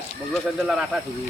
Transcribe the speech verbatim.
Boglo sendal rata dulu.